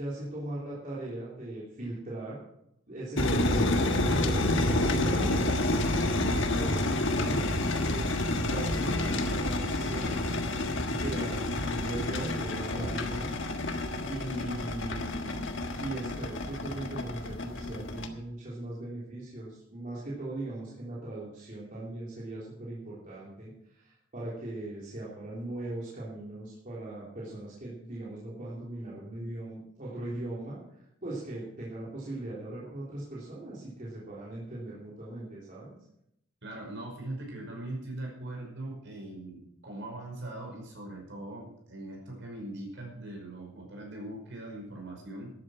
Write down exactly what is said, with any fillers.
ya se toman la tarea de filtrar ese y espero que con la inteligencia artificial brinde muchos más beneficios, más que todo, digamos que en la traducción también sería súper importante para que se abran nuevos caminos para personas que, digamos, no puedan dominar un idioma, otro idioma, pues que tengan la posibilidad de hablar con otras personas y que se puedan entender mutuamente, ¿sabes? Claro, no, fíjate que yo también estoy de acuerdo en cómo ha avanzado y sobre todo en esto que me indicas de los motores de búsqueda de información.